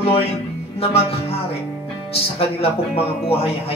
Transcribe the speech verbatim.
tuloy na maghari sa kanila pong mga buhay.